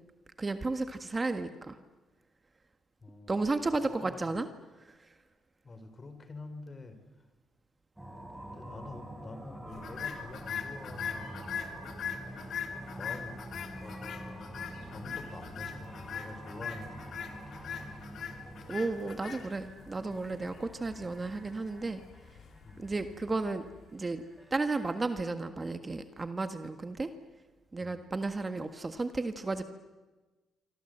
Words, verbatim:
그냥 평생 같이 살아야 되니까. 어... 너무 상처받을 것 같지 않아? 맞아, 그렇긴 한데 오, 나도 그래. 나도 원래 내가 꽂혀야지 연애하긴 하는데 이제 그거는 이제 다른 사람 만나면 되잖아. 만약에 안 맞으면. 근데 내가 만날 사람이 없어. 선택이 두 가지